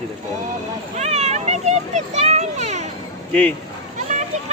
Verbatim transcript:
কি